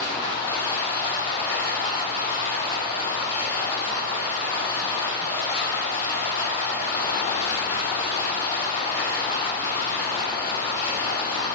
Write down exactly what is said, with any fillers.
(no speech)